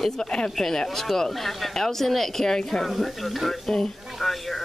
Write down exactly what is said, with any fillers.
It's what happened at school. I was in that carry car.